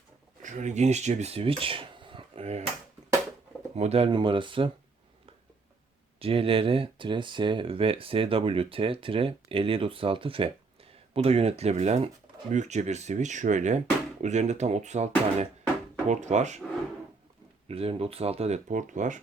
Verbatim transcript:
Şöyle genişçe bir switch. Ee, model numarası C L R S V S W T elli yedi otuz altı F. Bu da yönetilebilen büyükçe bir switch. Şöyle üzerinde tam otuz altı tane port var. Üzerinde otuz altı adet port var.